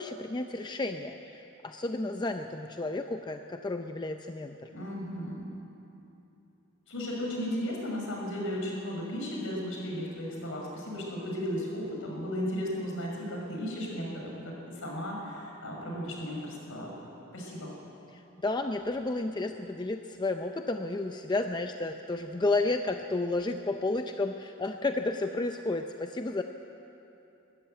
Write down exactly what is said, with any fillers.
принять решение, особенно занятому человеку, ко- которым является ментор. Мгм. Слушай, это очень интересно. На самом деле очень много пищи для размышлений в твоих словах. Спасибо, что поделилась опытом. Было интересно узнать, и как ты ищешь менторов, и как ты сама а, проводишь менторство. Спасибо. Да, мне тоже было интересно поделиться своим опытом и у себя, знаешь, так тоже в голове как-то уложить по полочкам, а, как это все происходит. Спасибо за